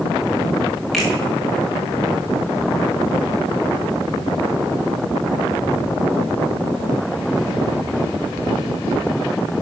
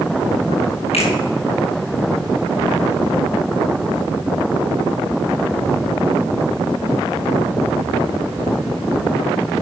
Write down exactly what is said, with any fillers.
(no speech)